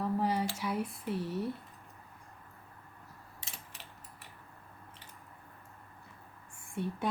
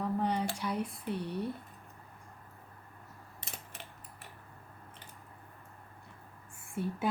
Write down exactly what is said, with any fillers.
เรามาใช้สีสีดำ